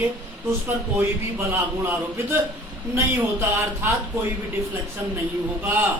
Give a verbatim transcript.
तो उस पर कोई भी बला गुण आरोपित नहीं होता, अर्थात कोई भी डिफ्लेक्शन नहीं होगा।